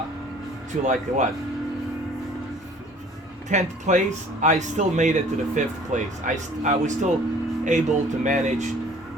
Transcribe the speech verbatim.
to like what? tenth place, I still made it to the fifth place. I, I was still able to manage